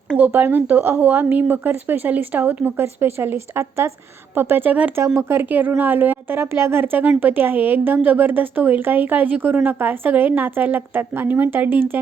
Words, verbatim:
गोपाळ म्हणतो, अहो आम्ही मखर स्पेशालिस्ट आहोत, मखर स्पेशालिस्ट. आत्ताच पप्प्याच्या घरचा मखर करून आलो आहे, तर आपल्या घरचा गणपती आहे, एकदम जबरदस्त होईल, काही काळजी करू नका. सगळे नाचायला लागतात आणि म्हणतात ढिंच्याक